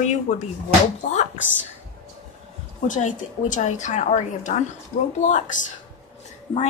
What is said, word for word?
would be Roblox, which I th which I kind of already have done. Roblox, my